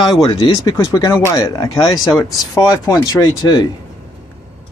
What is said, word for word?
know what it is because we're going to weigh it. Okay, so it's five point three two.